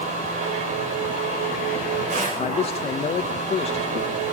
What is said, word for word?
By this time they had finished his book.